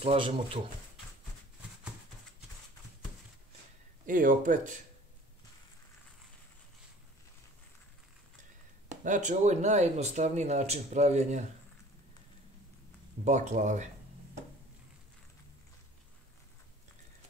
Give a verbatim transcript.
slažemo tu. I opet. Znači, ovo je najjednostavniji način pravljenja baklave.